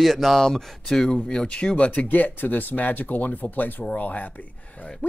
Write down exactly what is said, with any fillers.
Vietnam to, you know, Cuba to get to this magical, wonderful place where we're all happy. Right.